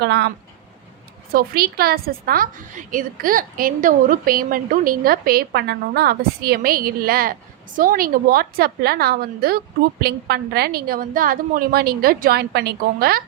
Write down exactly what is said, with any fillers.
கற்றுக்கலாம். So free classes தான், இதுக்கு எந்த ஒரு பேமெண்ட்டும் நீங்கள் பே பண்ணணும்னு அவசியமே இல்லை. ஸோ நீங்கள் வாட்ஸ்அப்பில் நான் வந்து குரூப் லிங்க் பண்ணுறேன், நீங்கள் வந்து அது மூலிமா நீங்கள் ஜாயின் பண்ணிக்கோங்க.